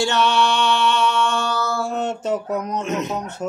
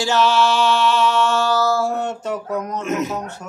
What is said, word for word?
তো কোমর রকম